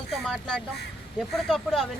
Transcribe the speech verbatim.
మాట్లాడడం, ఎప్పటికప్పుడు అవన్నీ